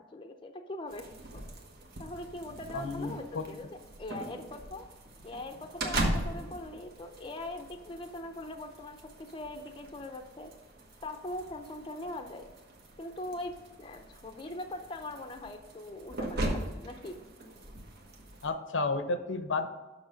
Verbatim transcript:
চলে গেছে, এটা কিভাবে সম্ভব? তাহলে কি ওটা দেওয়া ভালো হবে? তো এআই এর কথা এআই এর কথাটা আমরা বললি, তো এআই এর দিক বিবেচনা করলে বর্তমান সবকিছু এআই এর দিকেই চলে যাচ্ছে, তাহলে স্যামসাংটা নেওয়া যায়। কিন্তু ওই ছবির ব্যাপারটা আমার মনে হয় একটু উল্টো নাকি? আচ্ছা ওইটা তুই বাদ